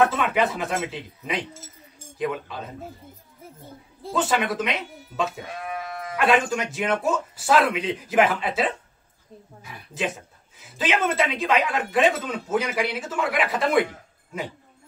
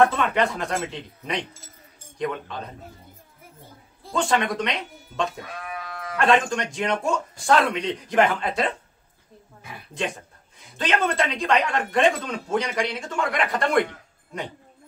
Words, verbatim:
तुम्हारा प्यास हमेशा मिटेगी नहीं, केवल आधा नहीं। कुछ समय को तुम्हें वक्त में अगर को तुम्हें जीने को सर्व मिली कि भाई हम ऐसे जी सकता। तो ये मैं बताने की भाई अगर गले को तुमने पूजन करिए नहीं कि तुम्हारा गला खत्म होगी नहीं,